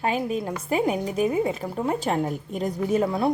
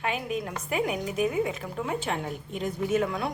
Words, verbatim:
Hi అండి, నమస్తే. నేను మీ దేవి. Welcome to my channel. ఈరోజు వీడియోలో మనం